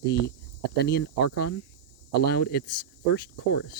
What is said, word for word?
The Athenian Archon allowed its first chorus